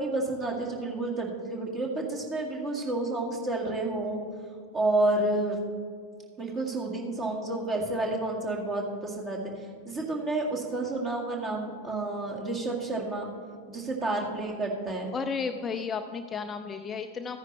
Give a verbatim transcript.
पसंद आती है जो बिल्कुल तड़कती-भड़की हो, पर जिसमें बिल्कुल स्लो सॉन्ग्स चल रहे हों और बिल्कुल सूदिंग सॉन्ग्स हो, वैसे वाले कॉन्सर्ट बहुत पसंद आते हैं। जैसे तुमने उसका सुना होगा नाम अ, ऋषभ शर्मा जो सितार प्ले करता है। अरे भाई आपने क्या नाम ले लिया, इतना